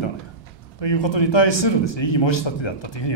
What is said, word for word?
ということに対するですね、異議申し立てだったというふうに